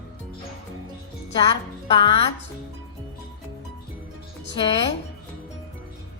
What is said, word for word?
चार पाँच छ